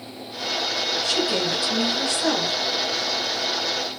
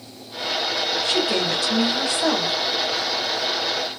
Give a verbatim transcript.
She gave it to me herself.